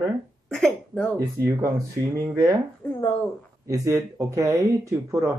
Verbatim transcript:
No. Is you going swimming there? No. Is it okay to put a